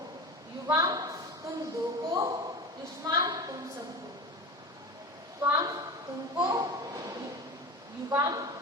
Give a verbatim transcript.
युवा तुम दो को, युष्मान तुम सबको, त्वाम तुमको, युवा